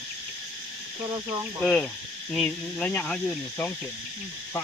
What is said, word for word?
ตัวละสองเออนี่ระยะเขายืนนี่สองเซน